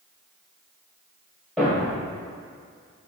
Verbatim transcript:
(no speech)